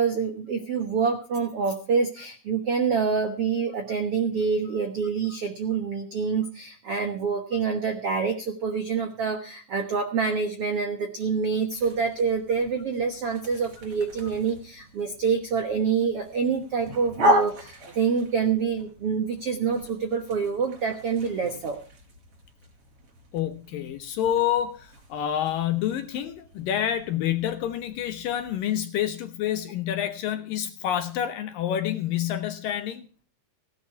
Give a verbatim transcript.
because if you work from office, you can uh, be attending daily, daily scheduled meetings and working under direct supervision of the uh, top management and the teammates, so that uh, there will be less chances of creating any mistakes or any uh, any type of uh, thing can be mm, which is not suitable for your work, that can be less so. Okay, so uh, do you think that better communication means face to face interaction is faster and avoiding misunderstanding?